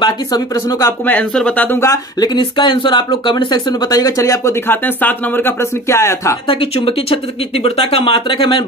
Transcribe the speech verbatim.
बाकी सभी प्रश्नों का आपको मैं आंसर बता दूंगा, लेकिन इसका आंसर आप लोग कमेंट सेक्शन में बताइएगा। चलिए आपको दिखाते हैं सात नंबर का प्रश्न क्या आया था, था कि चुंबकीय क्षेत्र की तीव्रता का मात्रक है। मैं